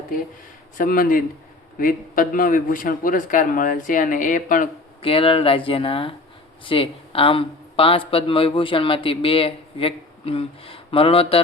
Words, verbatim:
સાથે સંબંધિત પદ્મ વિભૂષણ પુરસ્કાર મળેલ છે અને એ પણ કેરળ રાજ્યના છે. આમ પાંચ પદ્મ વિભૂષણમાંથી બે વ્યક્તિ મરણોત્તર